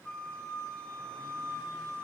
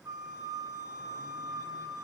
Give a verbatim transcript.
(no speech)